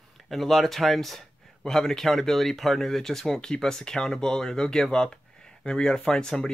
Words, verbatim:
And a lot of times we'll have an accountability partner that just won't keep us accountable, or they'll give up, and then we got to find somebody